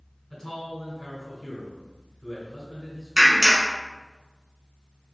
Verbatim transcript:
a tall and powerful hero who had a husband in his family.